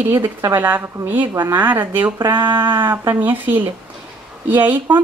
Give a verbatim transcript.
querida que trabalhava comigo, a Nara, deu pra, pra minha filha. E aí, quando